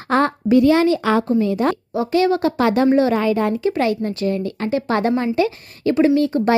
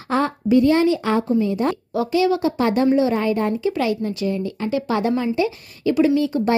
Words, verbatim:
ఆ బిర్యానీ ఆకు మీద ఒకే ఒక పదంలో రాయడానికి ప్రయత్నం చేయండి. అంటే పదం అంటే ఇప్పుడు మీకు